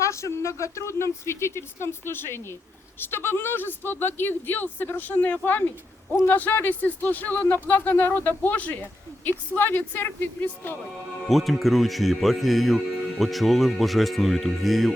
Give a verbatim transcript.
в вашем многотрудном святительском служении, чтобы множество благих дел, совершенные вами, умножались и служило на благо народа Божия і к славі Церкви Христової. Потім, керуючи єпархією, очолив божественну літургію